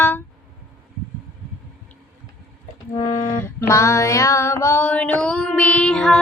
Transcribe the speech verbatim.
মায়া বন বিহার